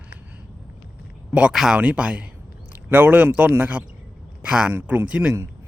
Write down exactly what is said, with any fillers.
บอกข่าวนี้ไปแล้วเริ่มต้นนะครับผ่านกลุ่มที่หนึ่ง